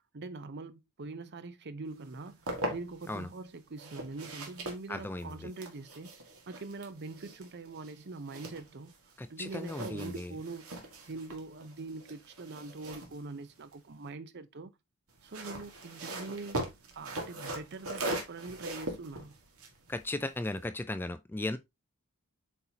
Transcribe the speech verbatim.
అంటే నార్మల్ పోయినసారి షెడ్యూల్ కన్నా దీనికి ఒక టూ అవును. అవర్స్ ఎక్కువ ఇస్తున్నాను. ఎందుకంటే దీని మీద అర్థమైంది. కాన్సంట్రేట్ చేస్తే నాకేమైనా బెనిఫిట్స్ ఉంటాయేమో అనేసి నా మైండ్ సెట్‌తో అంటే ఖచ్చితంగా నేనెక్కడ ఉంటాయండి. ఓడిపోను, దీంతో దీనికి వచ్చిన దాంతో ఓడిపోను అనేసి నాకు ఒక మైండ్ సెట్‌తో సో నేను దాన్ని ఆహ్, అంటే బెటర్‌గా చేసుకోవడానికి ట్రై చేస్తున్నాను. ఖచ్చితంగాను. ఖచ్చితంగాను. ఎన్